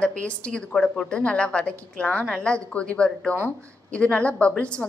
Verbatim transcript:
அந்த பேஸ்ட் இது கூட போட்டு நல்லா வதக்கிக்கலாம். நல்லா இது கொதி வரட்டும். இது நல்லா பபிள்ஸ்